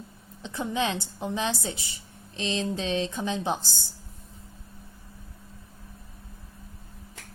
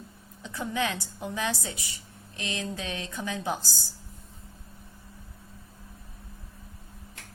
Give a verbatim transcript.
a comment or message in the comment box.